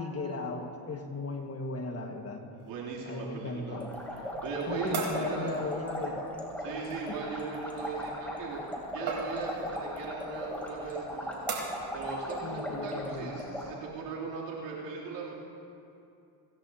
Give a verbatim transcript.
y Get Out es muy, muy buena, la verdad. A mí Buenísima me encantó. película. Oye, Es muy oye, y original, pero una película. sí, sí, igual yo creo que una vez sí, creo que ya había de que era una, una vez, pero estamos preguntando si, si se te ocurre alguna otra pe- película.